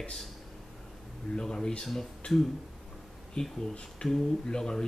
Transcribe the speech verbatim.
x logarithm of two equals two logarithm